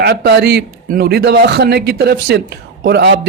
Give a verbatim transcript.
अतारी नूरी दवाखाने की तरफ से। और आप